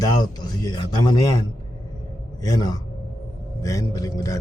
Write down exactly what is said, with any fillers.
Doubt. O sige, tama na yan. Yan o. Then, balik mo dati.